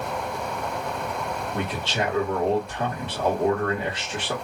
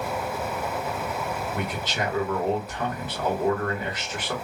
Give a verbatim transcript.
We can chat over old times. I'll order an extra supply.